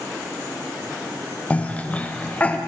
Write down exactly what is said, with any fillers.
(no speech)